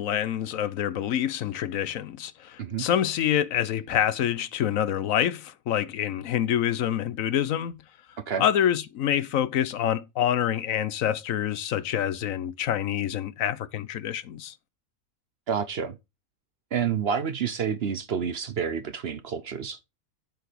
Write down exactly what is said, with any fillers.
lens of their beliefs and traditions. Hmm. Some see it as a passage to another life, like in Hinduism and Buddhism. Okay. Others may focus on honoring ancestors, such as in Chinese and African traditions. Gotcha. And why would you say these beliefs vary between cultures?